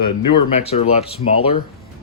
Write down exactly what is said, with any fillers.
The newer mechs are a lot smaller,